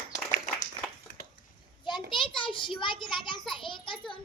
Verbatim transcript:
जनतेचा शिवाजी राजाचा एकच